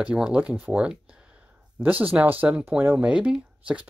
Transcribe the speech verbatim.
if you weren't looking for it. This is now a seven point oh maybe, six